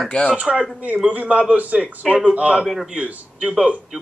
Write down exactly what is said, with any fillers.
Go. Subscribe to me, Movie Mob oh six, or Movie oh. Mob Interviews. Do both. Do